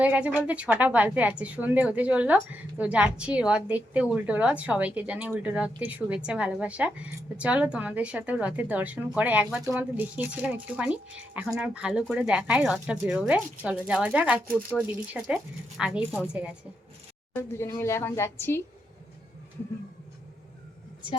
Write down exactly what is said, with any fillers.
হয়ে গেছে বলতে ছটা বাজতে আছে, সন্ধে হতে চললো। তো যাচ্ছি রথ দেখতে, উল্টো রথ। সবাইকে জানি উল্টো রথকে শুভেচ্ছা ভালোবাসা। তো চলো তোমাদের সাথেও রথের দর্শন করে, একবার তোমাদের দেখিয়েছিলাম একটুখানি, এখন আর ভালো করে দেখাই। রথটা বেরোবে, চলো যাওয়া যাক। আর কুর্তো দিদির সাথে আগেই পৌঁছে গেছে, দুজনে মিলে এখন যাচ্ছি। আচ্ছা